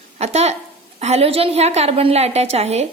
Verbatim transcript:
आता हॅलोजन ह्या कार्बनला अटॅच आहे